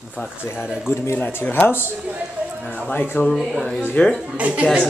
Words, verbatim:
In fact, they had a good meal at your house. Uh, Michael uh, is here.